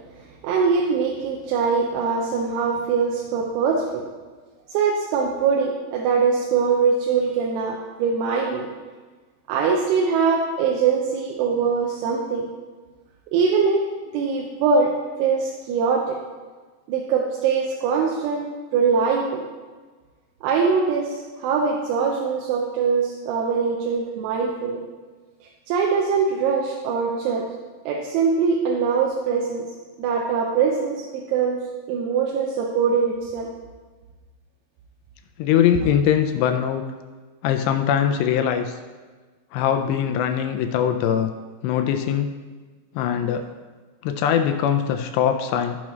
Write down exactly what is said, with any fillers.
and yet making chai uh, somehow feels purposeful. So it's comforting that a small ritual can uh, remind me I still have agency over something. Even if the world feels chaotic, the cup stays constant, reliable. I notice how exhaustion softens uh, when you drink mindfully. Chai doesn't rush or judge, it simply allows presence. That uh, presence becomes emotional support in itself. During intense burnout, I sometimes realize I have been running without uh, noticing, and uh, the chai becomes the stop sign.